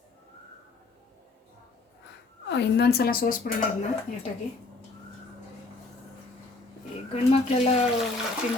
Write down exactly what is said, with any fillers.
ಇನ್ನೊಂದು ಸಲ ಸೋಸ್ಬಿಡೋಣ ಅದನ್ನ ನೀಟಾಗಿ. ಈ ಗಂಡು ಮಕ್ಕಳೆಲ್ಲ ತಿನ್